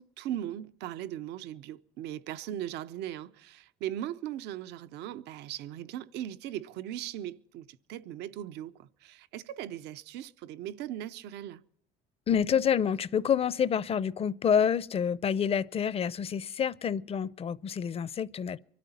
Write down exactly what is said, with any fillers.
Tout le monde parlait de manger bio, mais personne ne jardinait, hein. Mais maintenant que j'ai un jardin, bah, j'aimerais bien éviter les produits chimiques. Donc, je vais peut-être me mettre au bio, quoi. Est-ce que tu as des astuces pour des méthodes naturelles? Mais totalement, tu peux commencer par faire du compost, heu, pailler la terre et associer certaines plantes pour repousser les insectes